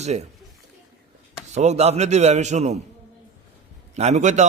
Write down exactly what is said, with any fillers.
সবক দাফনে দিবে আমি শুনুম আমি কইতাম